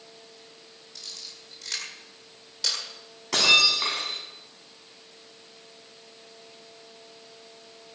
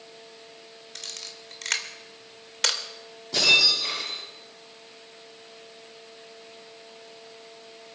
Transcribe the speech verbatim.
(no speech)